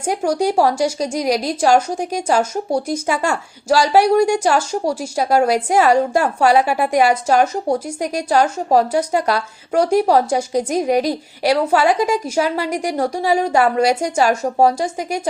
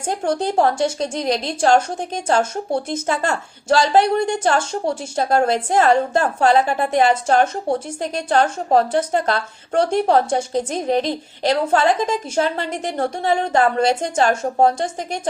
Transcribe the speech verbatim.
প্রতি পঞ্চাশ KG ready চারশো থেকে চারশো পঁচিশ টাকা। জলপাইগুড়িতে চারশো পঁচিশ টাকা রয়েছে আলুর দাম। ফালাকাটাতে আজ চারশো পঁচিশ থেকে চারশো পঞ্চাশ টাকা প্রতি পঞ্চাশ কেজি রেডি এবং ফালাকাটা কিষাণ মান্ডিতে নতুন আলুর দাম রয়েছে চারশো পঞ্চাশ থেকে